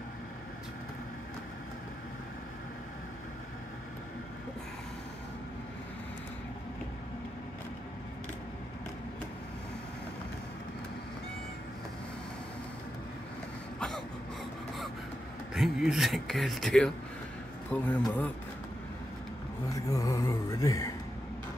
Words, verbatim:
Using cat's tail, pull him up. What's going on over there?